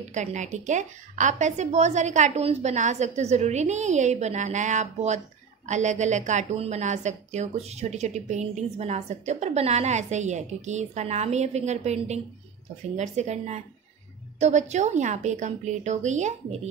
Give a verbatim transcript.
करना है, ठीक है। आप ऐसे बहुत सारे कार्टून्स बना सकते हो, ज़रूरी नहीं है यही बनाना है, आप बहुत अलग अलग कार्टून बना सकते हो, कुछ छोटी छोटी पेंटिंग्स बना सकते हो, पर बनाना ऐसा ही है क्योंकि इसका नाम ही है फिंगर पेंटिंग, तो फिंगर से करना है। तो बच्चों यहाँ पे कंप्लीट हो गई है मेरी